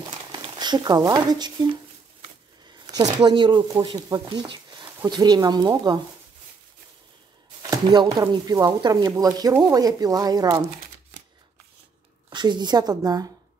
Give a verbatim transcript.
шоколадочки. Сейчас планирую кофе попить, хоть время много. Я утром не пила. Утром мне было херово, я пила айран. шестьдесят одна